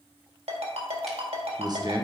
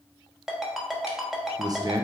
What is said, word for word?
Understand?